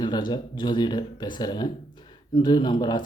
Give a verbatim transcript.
ராஜா ஜோதிடர் பேசுகிறேன். இன்று நம்ம ராசி